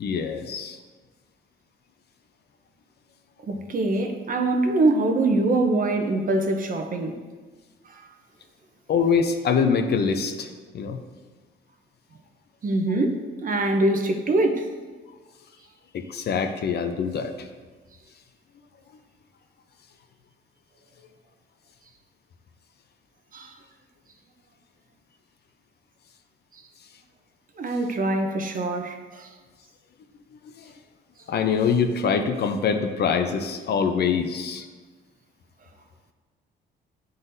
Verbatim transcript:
Yes. Okay, I want to know how do you avoid impulsive shopping? Always, I will make a list, you know. Mm-hmm. And you stick to it? Exactly, I'll do that. I'll try for sure. And you know, you try to compare the prices always.